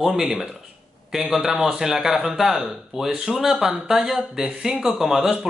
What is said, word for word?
un milímetro. ¿Qué encontramos en la cara frontal? Pues una pantalla de cinco coma dos pulgadas.